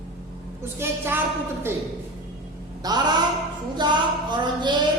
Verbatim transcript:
उसके चार पुत्र थे, दारा, सूजा, औरंगजेब